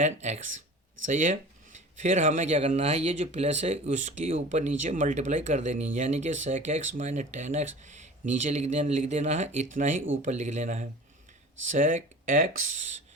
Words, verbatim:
Ten x, सही है। फिर हमें क्या करना है, ये जो प्लस है उसके ऊपर नीचे मल्टीप्लाई कर देनी है, यानी कि सेक एक्स माइनस टेन एक्स नीचे लिख देना लिख देना है, इतना ही ऊपर लिख लेना है। सेक एक्स